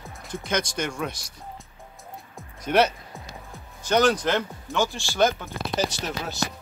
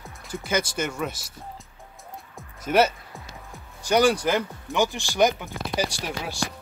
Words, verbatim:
to catch their wrist. See that? Challenge them not to slap but to catch their wrist.